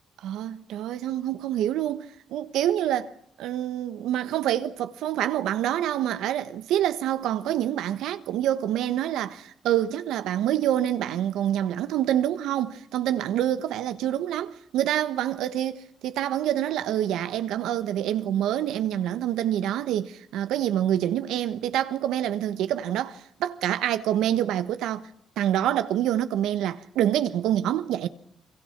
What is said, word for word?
Ờ, trời ơi, không không không hiểu luôn. Ừm, kiểu như là, ừm, mà không phải ph không phải một bạn đó đâu, mà ở đ phía là sau còn có những bạn khác cũng vô comment nói là "Ừ, chắc là bạn mới vô nên bạn còn nhầm lẫn thông tin, đúng hông? Thông tin bạn đưa có vẻ là chưa đúng lắm." Người ta vẫn ừ, thì thì tao vẫn vô tao nói là "Ừ, dạ em cảm ơn, tại vì em còn mới nên em nhầm lẫn thông tin gì đó thì, ờ, có gì mọi người chỉnh giúp em." Thì tao cũng comment lại bình thường, chỉ có bạn đó, tất cả ai comment vô bài của tao, thằng đó là cũng vô nó comment là "Đừng có nhận con nhỏ mất dạy."